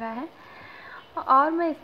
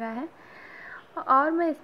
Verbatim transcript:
है और मैं